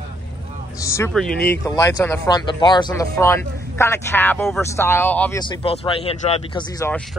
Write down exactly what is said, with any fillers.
Super unique. The lights on the front, the bars on the front, kind of cab over style. Obviously both right-hand drive because these are straight.